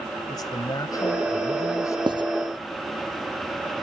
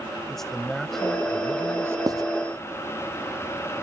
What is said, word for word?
It's the natural, original